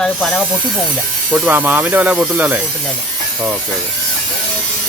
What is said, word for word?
പലക പൊട്ടി പോകില്ല. പൊട്ടി മാവിന്റെ വില പൊട്ടില്ലല്ലേ? Okay okay.